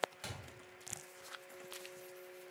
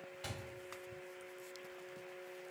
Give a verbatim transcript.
(no speech)